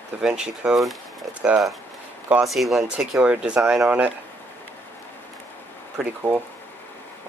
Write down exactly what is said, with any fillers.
Da Vinci Code. It's got a glossy lenticular design on it. Pretty cool.